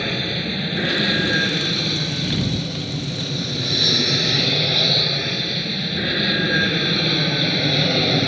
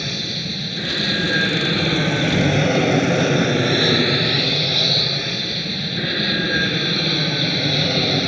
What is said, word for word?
(no speech)